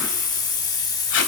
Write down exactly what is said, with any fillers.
(no speech)